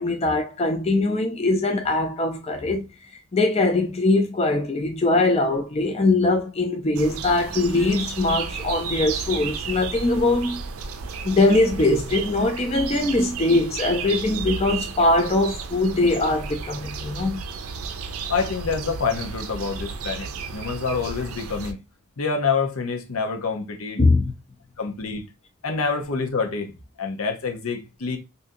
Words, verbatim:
me that continuing is an act of courage. They carry grief quietly, joy loudly, and love in ways that leaves marks on their souls. Nothing about them is wasted, not even their mistakes. Everything becomes part of who they are becoming, you know. I think that's the final truth about this planet. Humans are always becoming. They are never finished, never complete, complete, and never fully certain. And that's exactly